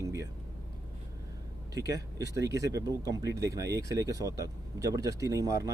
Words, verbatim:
भी है, ठीक है। इस तरीके से पेपर को कंप्लीट देखना है, एक से लेकर सौ तक, ज़बरदस्ती नहीं मारना।